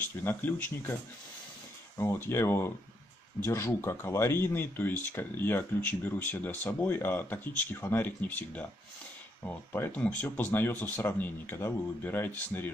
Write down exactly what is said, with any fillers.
в качестве наключника. Вот, я его держу как аварийный, то есть я ключи беру всегда с собой, а тактический фонарик не всегда. Вот, поэтому все познается в сравнении, когда вы выбираете снаряжение.